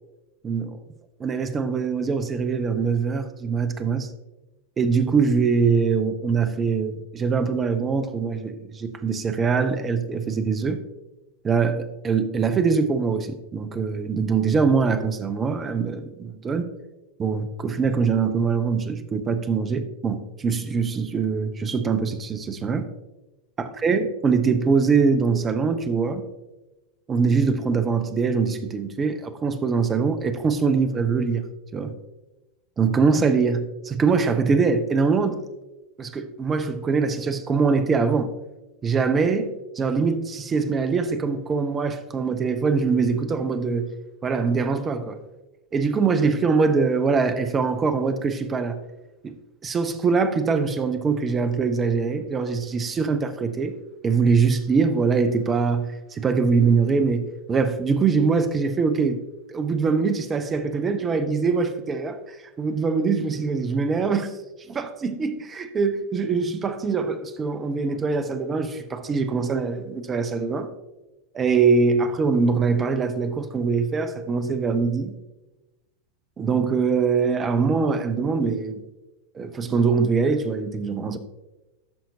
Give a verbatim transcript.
On, on est resté, on va on va dire, on s'est réveillé vers neuf heures du mat, comme ça. Et du coup, je vais, on, on a fait, j'avais un peu mal au ventre, moi j'ai j'ai pris des céréales, elle, elle faisait des œufs. Là, elle, elle a fait des œufs pour moi aussi. Donc, euh, donc déjà, au moins, elle a pensé à moi, elle me, me donne. Bon, qu'au final, quand j'avais un peu mal au ventre, je ne pouvais pas tout manger. Bon, je, je, je, je saute un peu cette situation-là. Après, on était posé dans le salon, tu vois. On venait juste de prendre d'avoir un petit déj, on discutait vite fait. Après, on se pose dans le salon, elle prend son livre, elle veut le lire, tu vois. Donc, on commence à lire. Sauf que moi, je suis à côté d'elle. Et normalement, parce que moi, je connais la situation, comment on était avant. Jamais, genre, limite, si si elle se met à lire, c'est comme quand moi, je prends mon téléphone, je mets mes écouteurs en mode, de, voilà, me dérange pas, quoi. Et du coup, moi, je l'ai pris en mode, euh, voilà, et faire encore en mode que je suis pas là. Sur ce coup-là, plus tard, je me suis rendu compte que j'ai un peu exagéré. Genre, j'ai j'ai surinterprété. Elle voulait juste lire, voilà, elle était pas, c'est pas qu'elle voulait m'ignorer, mais bref. Du coup, j'ai, moi, ce que j'ai fait, ok, au bout de vingt minutes, j'étais assis à côté d'elle, tu vois, elle disait, moi, je foutais rien. Au bout de vingt minutes, je me suis dit, vas-y, je m'énerve. Je suis parti. Je, je suis parti, genre, parce qu'on devait nettoyer la salle de bain. Je suis parti, j'ai commencé à nettoyer la salle de bain. Et après, on, donc on avait parlé de la, de la course qu'on voulait faire. Ça a commencé vers midi. Donc, euh, à un moment, elle me demande, mais. euh, Parce qu'on devait on devait y aller, tu vois, il était genre onze heures.